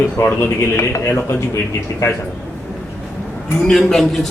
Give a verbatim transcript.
फ्रॉडमध्ये गेलेले या लोकांची भेट घेतली, काय सांगा? युनियन बँकेचं